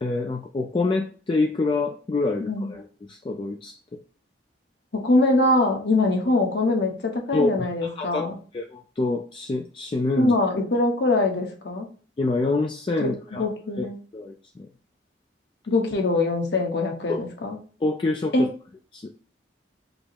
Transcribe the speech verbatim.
えー、なんかお米っていくらぐらいで買えるんですか、ドイツって。お米が、今日本お米めっちゃ高いじゃないです高か。くて、ほんとし死ぬんじゃ今、いくらくらいですか？今4500 5キ円ロ。ぐらいですね。ごキロよんせんごひゃくえんですか？高級食材です。